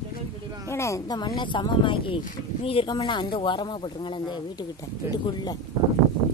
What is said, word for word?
ஏன்னா இந்த மண்ணை சமமாக்கி மீதி இருக்க மண்ணை அந்த ஓரமாக போட்டுருங்களேன் அந்த வீட்டுக்கிட்ட வீட்டுக்குள்ள